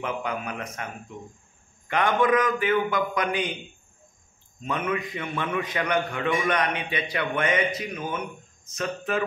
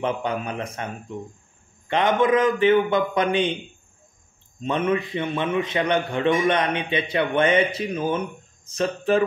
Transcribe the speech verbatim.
बाप्पा मला सांगतो, का बरं देवबाप्पाने मनुष्य मनुष्याला घडवलं आणि त्याच्या वयाची नोंद सत्तर